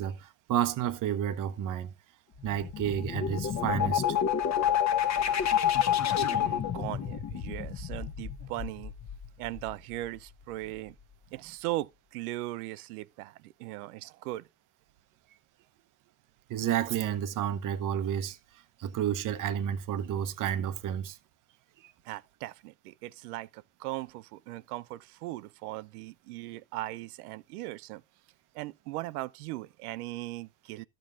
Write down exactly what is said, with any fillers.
a personal favorite of mine, Night Cake at its finest. Gone here. Yes, uh, the bunny and the hairspray. It's so gloriously bad. You know, it's good. Exactly, and the soundtrack always a crucial element for those kind of films. Ah, definitely, it's like a comfort fo- uh, comfort food for the ear, eyes and ears. And what about you? Any guilt?